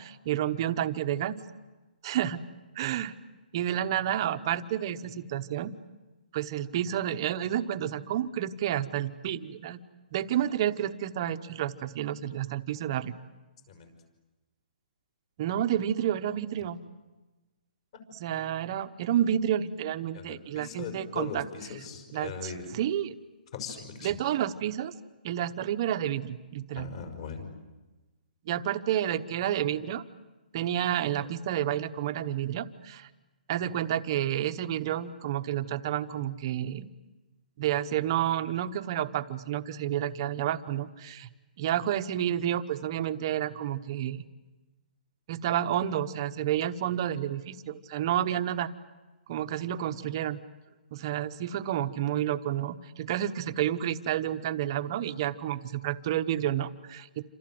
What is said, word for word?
y rompió un tanque de gas. Y de la nada, aparte de esa situación, pues el piso de, eh, haz de cuenta, o sea, ¿cómo crees que hasta el pi, de qué material crees que estaba hecho el rascacielos el- hasta el piso de arriba? Cemento. No, de vidrio, era vidrio. O sea, era, era un vidrio En literalmente el y la piso de gente todos los contact, pisos la, era vidrio. sí, A su de mecha. todos los pisos, el de hasta arriba era de vidrio, literal. Ah, bueno. Y aparte de que era de vidrio, tenía en la pista de baile como era de vidrio, haz de cuenta que ese vidrio como que lo trataban como que de hacer, no, no que fuera opaco, sino que se viera que había abajo, ¿no? Y abajo de ese vidrio, pues obviamente era como que estaba hondo, o sea, se veía el fondo del edificio, o sea, no había nada, como que así lo construyeron. O sea, sí fue como que muy loco, ¿no? El caso es que se cayó un cristal de un candelabro y ya como que se fracturó el vidrio, ¿no? Y